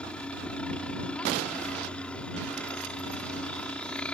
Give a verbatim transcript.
(no speech)